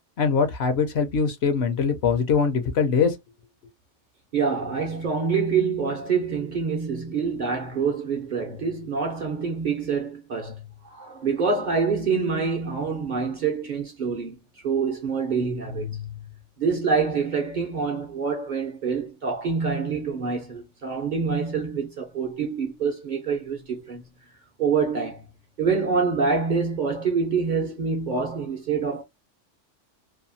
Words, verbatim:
And what habits help you stay mentally positive on difficult days? Yeah, I strongly feel positive thinking is a skill that grows with practice, not something fixed at first. Because I've seen my own mindset change slowly through small daily habits. This like reflecting on what went well, talking kindly to myself, surrounding myself with supportive people make a huge difference over time. Even on bad days, positivity helps me pause instead of